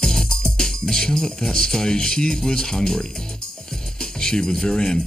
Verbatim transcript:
Michelle at that stage, she was hungry. She was very ambitious.